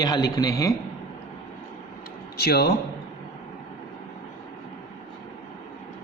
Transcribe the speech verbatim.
यहाँ लिखने हैं च